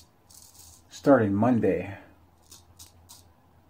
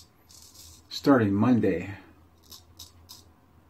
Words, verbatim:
starting Monday.